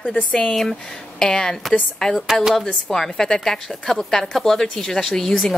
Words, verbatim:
the same, and this I, I love this form. In fact, I've got a couple got a couple other teachers actually using a